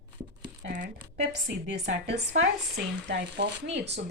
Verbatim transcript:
and Pepsi. They satisfy same type of needs. So